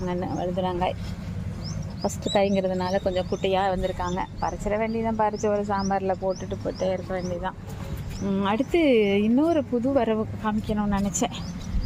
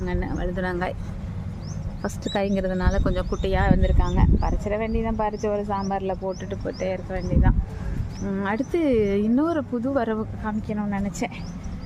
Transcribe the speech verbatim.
வழுதுணங்காய் first காய்ங்கிறதுனால கொஞ்சம் குட்டியாக வந்திருக்காங்க. பறிச்சிட வேண்டியதான், பறித்து ஒரு சாம்பாரில் போட்டுட்டு போட்டே இருக்க வேண்டியதான். அடுத்து இன்னொரு புது வரவு காமிக்கணும்னு நினச்சேன்.